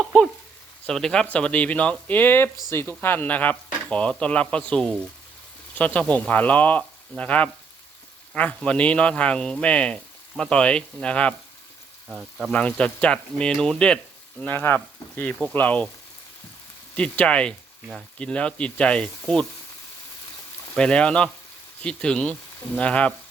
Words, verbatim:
สวัสดีครับสวัสดีพี่น้อง เอฟ ซี ทุกท่านนะครับขอต้อนรับเข้าสู่ช่องช่างพงผ่าล้อนะครับอ่ะวันนี้เนาะทางแม่มาต่อยนะครับกำลังจะจัดเมนูเด็ดนะครับที่พวกเราติดใจนะกินแล้วติดใจพูดไปแล้วเนาะคิดถึงนะครับ